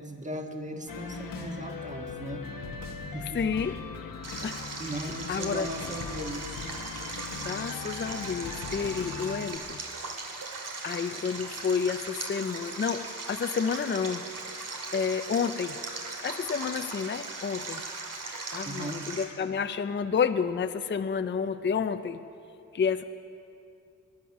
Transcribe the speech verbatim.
Os brasileiros estão sendo exaltados, né? Sim. Agora, graças a Deus, querido Wellington. Aí quando foi essa semana, não, essa semana não, é, ontem, essa semana sim, né? Ontem. As uhum. mães devem estar me achando uma doidona essa semana, ontem, ontem, que essa...